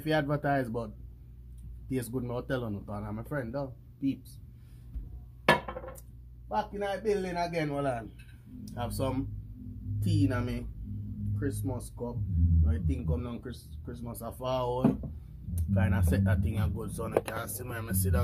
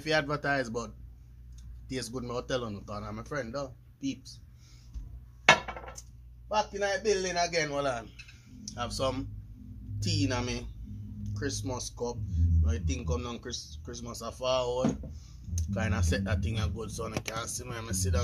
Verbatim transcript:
if you advertise, but tastes good, me will tell you, because I'm my friend, though. Peeps. Back in the building again, hold on. Have some tea in me. Christmas cup. I think come down Chris, Christmas a forward. Kind of set that thing a good so I can see me. I sit down.